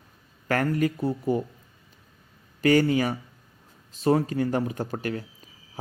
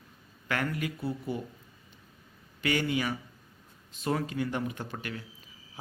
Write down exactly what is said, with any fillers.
ಪ್ಯಾನ್ಲಿಕೂಕೋ ಪೇನಿಯ ಸೋಂಕಿನಿಂದ ಮೃತಪಟ್ಟಿವೆ.